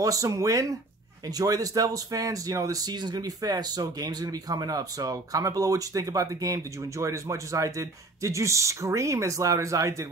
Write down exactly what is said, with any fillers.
awesome win. Enjoy this, Devils fans. You know, this season's going to be fast, so games are going to be coming up. So comment below what you think about the game. Did you enjoy it as much as I did? Did you scream as loud as I did?